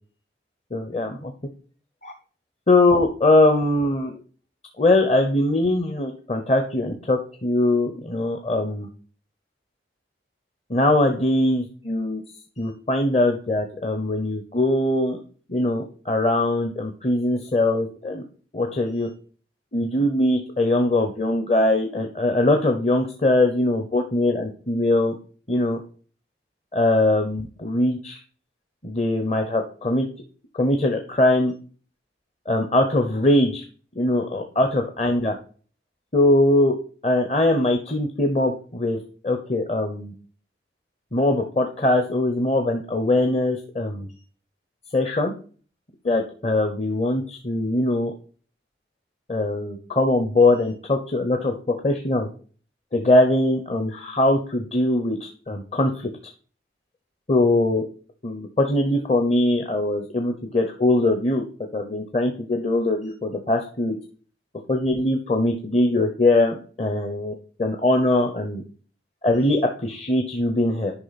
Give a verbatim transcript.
So yeah, okay. So um, well, I've been meaning, you know, to contact you and talk to you. You know, um, nowadays you s- you find out that um when you go, you know, around um, prison cells and what have you, you do meet a young of young guy and a, a lot of youngsters, you know, both male and female, you know, um, which they might have commit committed a crime um out of rage, you know, or out of anger. So and I and my team came up with okay um more of a podcast, or is more of an awareness um session that uh, we want to, you know, uh, come on board and talk to a lot of professionals regarding on how to deal with um, conflict. So mm, fortunately for me, I was able to get hold of you because I've been trying to get hold of you for the past two weeks. But fortunately for me, today you're here, and it's an honor, and I really appreciate you being here.